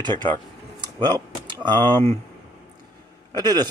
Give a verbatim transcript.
TikTok. Well, um, I did a